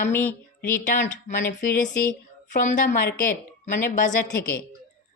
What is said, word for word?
আমি রিটার্নড মানে ফিরেছি, ফ্রম দ্য মার্কেট মানে বাজার থেকে।